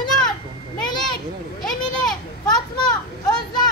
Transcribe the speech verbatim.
Melek, Emine, Fatma, Özlem.